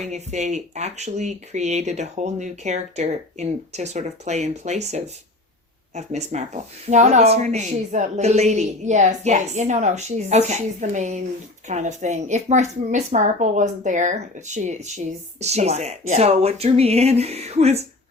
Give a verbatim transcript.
if they actually created a whole new character in to sort of play in place of of Miss Marple. No, what no, was her name? She's a lady. The lady. Yes. Yes. Like, no, no, she's okay. She's the main kind of thing. If Miss Marple wasn't there, she she's she's it. Yeah. So what drew me in was